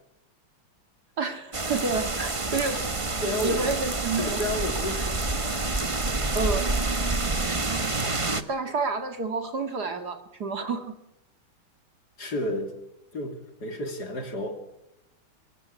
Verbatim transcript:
对啊，就是对啊，我也是听别人有故事。嗯，但是刷牙的时候哼出来了，是吗？是的，就没事闲的时候。